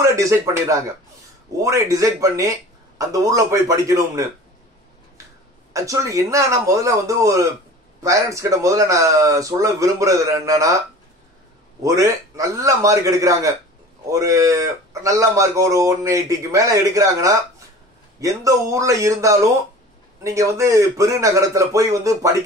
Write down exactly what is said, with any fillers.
ஊரை டிசைட் பண்ணிடுறாங்க. ஊரை டிசைட் பண்ணி அந்த ஊர்ல போய் படிக்கணும்னு. ஆக்சுவலி என்னன்னா முதல்ல வந்து ஒரு பேரண்ட்ஸ் கிட்ட முதல்ல நான் சொல்ல விரும்புறது என்னன்னா, ஒரு நல்ல மார்க் எடுக்கிறாங்க, ஒரு நல்ல மார்க் ஒரு ஒன் எயிட்டிக்கு மேல எடுக்கிறாங்கன்னா எந்த ஊர்ல இருந்தாலும் நீங்க வந்து பெருநகரத்துல போய் வந்து படிக்க